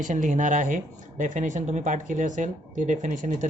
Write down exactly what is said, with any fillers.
लिहिणार आहे. डेफिनेशन तुम्ही पाठ केली असेल ती डेफिनेशन इथे